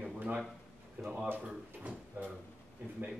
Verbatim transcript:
We're not going to offer uh, information.